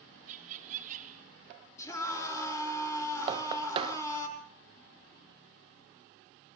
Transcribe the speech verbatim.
(no speech)